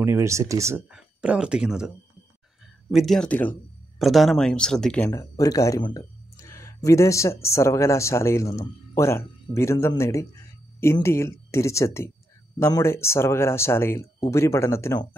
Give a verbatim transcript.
Universities പ്രവർത്തിക്കുന്നത്. വിദ്യാർത്ഥികൾ പ്രധാനമായും ശ്രദ്ധിക്കേണ്ട ഒരു കാര്യമുണ്ട്. വിദേശ സർവകലാശാലയിൽ നിന്നും ഒരാൾ ബിരുദം നേടി ഇന്ത്യയിൽ തിരിച്ചെത്തി നമ്മുടെ സർവകലാശാലയിൽ ഉപരിപഠനത്തിനോ